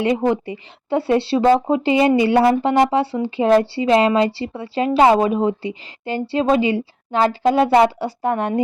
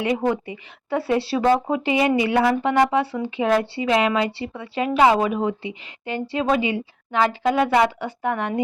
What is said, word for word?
होते. तसेच शुभा खोटे यांनी लहानपणापासून खेळाची व्यायामाची प्रचंड आवड होती. त्यांचे वडील नाटकाला जात असताना